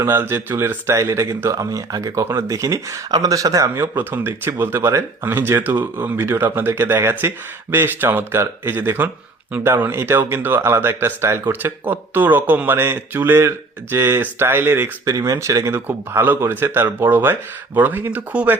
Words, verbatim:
Traditional যে চুলের style, এটা কিন্তু আমি আগে কখনো দেখিনি, আপনাদের সাথে আমিও প্রথম দেখছি বলতে পারেন। আমি যেহেতু ভিডিওটা আপনাদেরকে দেখাচ্ছি, বেশ চমৎকার। এই যে দেখুন, দারুণ, এটাও কিন্তু আলাদা একটা স্টাইল করছে। কত রকম মানে চুলের যে স্টাইলের এক্সপেরিমেন্ট, সেটা কিন্তু খুব ভালো করেছে তার বড় ভাই। বড় ভাই কিন্তু খুব